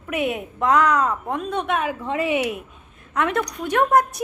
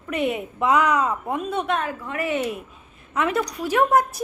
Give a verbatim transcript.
বাপরে বাপ, অন্ধকার ঘরে আমি তো খুঁজেও পাচ্ছি